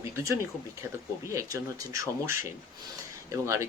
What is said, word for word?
দুজনই খুব বিখ্যাত কবি, একজন হচ্ছেন সমর সেন এবং আরেক